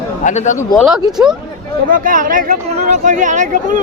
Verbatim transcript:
আচ্ছা দাদু বলো কিছু। তোমাকে আড়াইশো পনেরো করি, আড়াইশো পনেরো